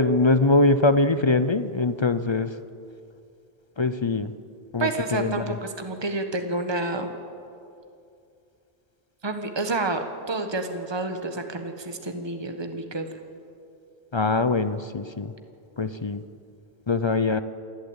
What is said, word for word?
No es muy family friendly, entonces, pues sí, como Pues, que o sea, tiene tampoco es como que yo tenga una... fami- O sea, todos ya somos adultos, acá no existen niños en mi casa. Ah, bueno, sí, sí. Pues sí. No sabía